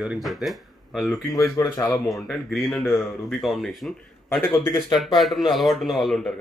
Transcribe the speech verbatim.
Ear rings అయితే looking wise కూడా చాలా బాగుంటాయి and green and ruby combination. అంటే కొద్దిగా స్టడ్ ప్యాటర్న్ అలవాటు ఉన్న వాళ్ళు ఉంటారు